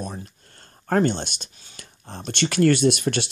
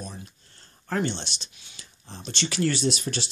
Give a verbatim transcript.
Army list. Uh, but you can use this for just